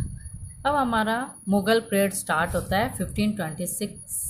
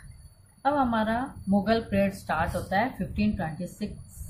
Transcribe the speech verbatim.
अब हमारा Mughal period start होता है फिफ्टीन ट्वेंटी सिक्स